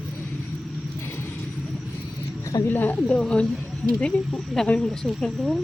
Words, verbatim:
Kabila doon. Hindi, daming basura doon.